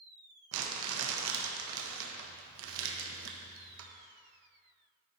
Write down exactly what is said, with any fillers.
(no speech)